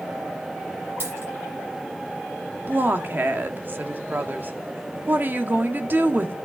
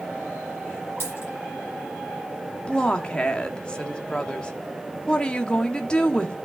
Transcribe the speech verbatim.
"Blockhead," said his brothers, "what are you going to do with